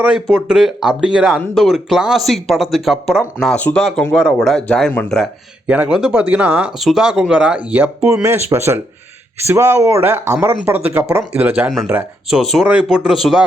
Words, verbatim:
போற்று அப்படிங்கிற அந்த ஒரு கிளாசிக் படத்துக்கு அப்புறம் நான் சுதா கொங்காராவோட ஜாயின் பண்ணுறேன். எனக்கு வந்து பார்த்திங்கன்னா சுதா கொங்காரா எப்பவுமே ஸ்பெஷல். சிவாவோட அமரன் படத்துக்கு அப்புறம் இதில் ஜாயின் பண்ணுறேன். ஸோ சூரரை போற்று சுதா